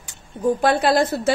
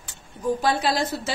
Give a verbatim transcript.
गोपालकाला सुद्धा